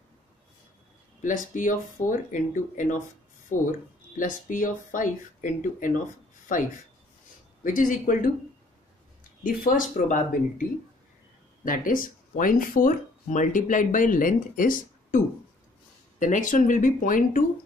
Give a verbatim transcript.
plus p of four into n of four plus p of five into n of five, which is equal to the first probability, that is zero point four multiplied by length is two. The next one will be zero point two